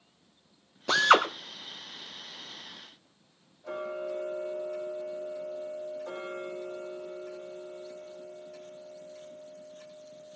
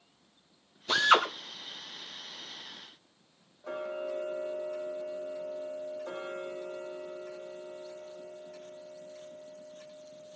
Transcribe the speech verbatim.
(no speech)